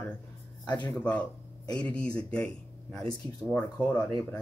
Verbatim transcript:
I drink about eight of these a day. Now this keeps the water cold all day, but I